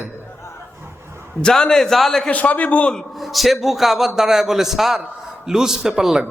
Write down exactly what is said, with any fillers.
জানে যা লেখে সবই ভুল, সে বুক আবার দাঁড়ায় বলে স্যার লুজ পেপার লাগবে।